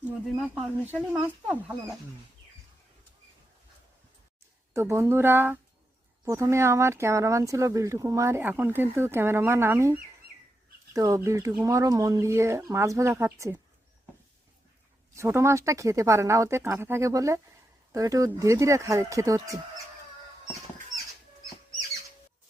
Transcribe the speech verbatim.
নদীর মাছ পাঁচ মিশালি মাছ তো ভালো লাগে। তো বন্ধুরা, প্রথমে আমার ক্যামেরাম্যান ছিল বিল্টু কুমার, এখন কিন্তু ক্যামেরাম্যান আমি। তো বিল্টু কুমারও মন দিয়ে মাছ ভাজা খাচ্ছে। ছোটো মাছটা খেতে পারে না, ওতে কাঁটা থাকে বলে, তো একটু ধীরে ধীরে খেতে হচ্ছে।